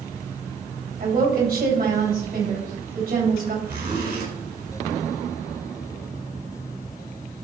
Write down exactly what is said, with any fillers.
I woke and chid my honest fingers. The gem was gone.